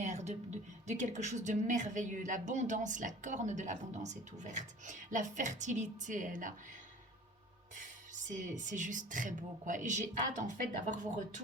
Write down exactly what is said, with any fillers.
De, de, de quelque chose de merveilleux. L'abondance, la corne de l'abondance est ouverte. La fertilité est là. C'est juste très beau, quoi. Et j'ai hâte, en fait, d'avoir vos retours.